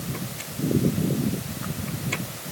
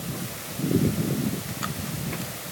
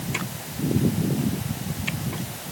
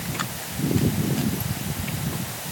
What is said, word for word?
(no speech)